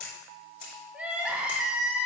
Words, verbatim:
(no speech)